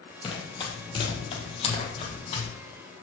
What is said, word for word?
(no speech)